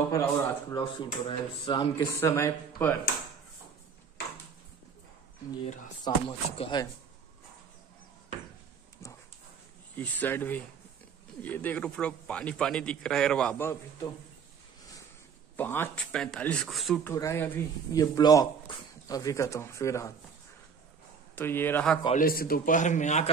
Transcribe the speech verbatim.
पर और आज का ब्लॉग शूट हो रहा है शाम के समय पर। ये रहा शाम हो चुका है, इस साइड भी ये देख रहे पूरा पानी पानी दिख रहा है यार बाबा। अभी तो पांच पैंतालीस को शूट हो रहा है अभी ये ब्लॉग अभी का। तो फिर रात तो ये रहा कॉलेज से दोपहर में आकर